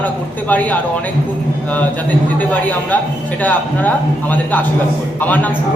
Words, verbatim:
আমরা করতে পারি আরও অনেক গুণ যাতে যেতে পারি আমরা, সেটা আপনারা আমাদেরকে আশীর্বাদ করুন। আমার নাম